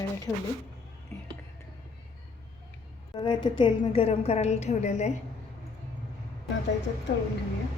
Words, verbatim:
ठेवले. बघा इथे तेल मी गरम करायला ठेवलेलं आहे. आता इथं तळून घेऊया.